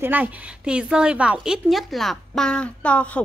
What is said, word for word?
thế này thì rơi vào ít nhất là ba to khổng